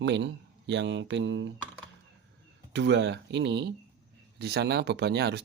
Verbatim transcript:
main yang pin dua ini, di sana bebannya harus